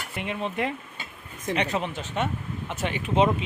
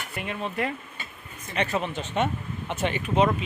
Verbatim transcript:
সিংয়ের মধ্যে একশো পঞ্চাশ না? আচ্ছা, একটু বড়